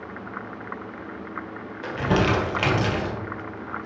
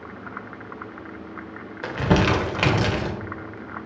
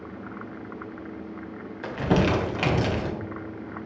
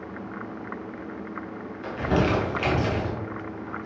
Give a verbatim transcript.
(no speech)